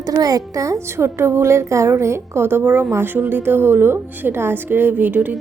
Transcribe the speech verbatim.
মাত্র একটা ছোট্ট ভুলের কারণে কত বড় মাসুল দিতে হলো সেটা আজকের এই ভিডিওটি